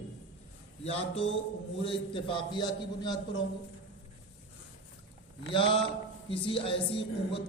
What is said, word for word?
या तो उमूर इत्तेफाकिया की बुनियाद पर होंगे या किसी ऐसी कुव्वत